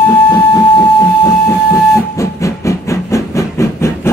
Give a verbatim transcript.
(no speech)